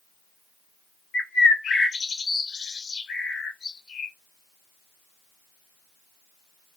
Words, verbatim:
(no speech)